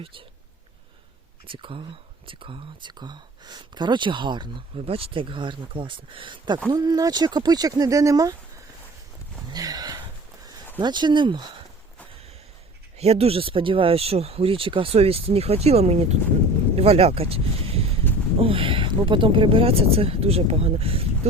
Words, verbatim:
Цікаво, цікаво, цікаво. Коротше, гарно. Ви бачите, як гарно, класно. Так, ну наче копичок ніде нема. Наче нема. Я дуже сподіваюся, що у Річика совісті не хватило мені тут валякати. Ой, бо потім прибиратися це дуже погано.